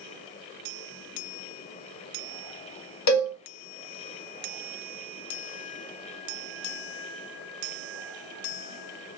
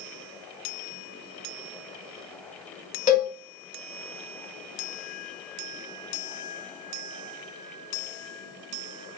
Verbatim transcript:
(no speech)